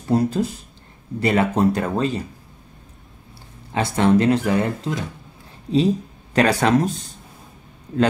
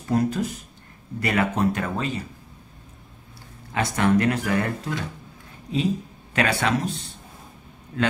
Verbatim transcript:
puntos de la contrahuella, hasta donde nos da de altura, y trazamos la